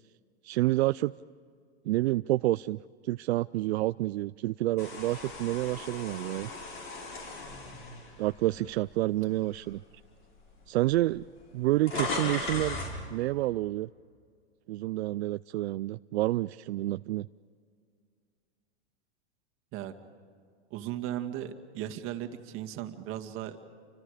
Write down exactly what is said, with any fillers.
Şimdi daha çok ne bileyim pop olsun, Türk sanat müziği, halk müziği, türküler daha çok dinlemeye başladım yani. Ya. Daha klasik şarkılar dinlemeye başladım. Sence böyle keskin değişimler neye bağlı oluyor? Uzun dönemde ya da kısa dönemde. Var mı bir fikrin bunun hakkında? Ya uzun dönemde yaş ilerledikçe insan biraz daha